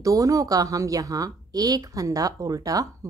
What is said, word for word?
दोनों का हम यहाँ एक फंदा उल्टा